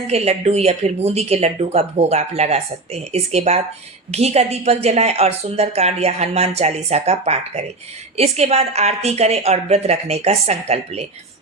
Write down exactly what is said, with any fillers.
के लड्डू या फिर बूंदी के लड्डू का भोग आप लगा सकते हैं। इसके बाद घी का दीपक जलाएं और सुंदरकांड या हनुमान चालीसा का पाठ करें। इसके बाद आरती करें और व्रत रखने का संकल्प लें।